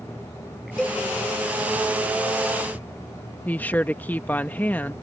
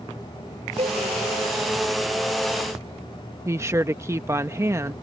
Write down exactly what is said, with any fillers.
Be sure to keep on hand